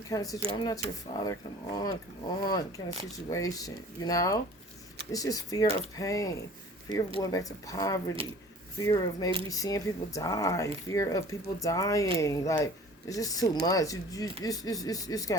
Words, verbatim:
What kind of situation? I'm not your father. Come on, come on. What kind of situation, you know? It's just fear of pain, fear of going back to poverty, fear of maybe seeing people die, fear of people dying. Like, it's just too much. You, you, it's, it's, it's, it's got